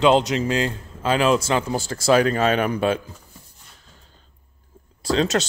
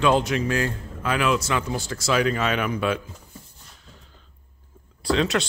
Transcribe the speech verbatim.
Indulging me. I know it's not the most exciting item, but it's interesting.